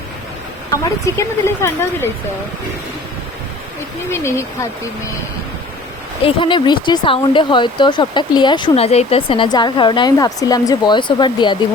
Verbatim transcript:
हमारे चिकन में दिले अंडा दिले इतनी भी नहीं खाती मैं। এখানে বৃষ্টির সাউন্ডে হয়তো সবটা ক্লিয়ার শোনা যাইতেছে না, যার কারণে আমি ভাবছিলাম যে ভয়েস ওভার দিয়া দিব।